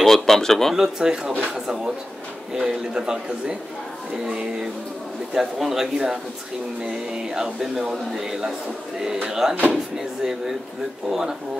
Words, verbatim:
עוד פעם בשבוע? לא צריך הרבה חזרות לדבר כזה. בתיאטרון רגיל אנחנו צריכים הרבה מאוד לעשות רני לפני זה, ופה אנחנו